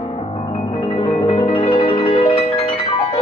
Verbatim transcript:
(no speech)